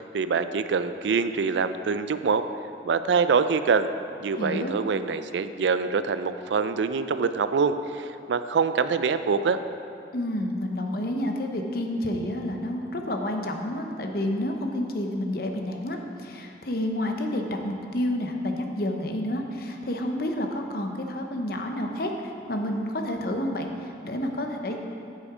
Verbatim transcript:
thì bạn chỉ cần kiên trì làm từng chút một và thay đổi khi cần. Như Ừ vậy hứ. thói quen này sẽ dần trở thành một phần tự nhiên trong lịch học luôn, mà không cảm thấy bị ép buộc á. Ừm, mình đồng ý nha, cái việc kiên trì á là nó rất là quan trọng á, tại vì nếu không kiên trì thì mình dễ bị nản lắm. Thì ngoài cái việc đặt mục tiêu nè và nhắc giờ nghỉ nữa, thì không biết là có còn cái thói quen nhỏ nào khác mà mình có thể thử hông bạn? Để mà có thể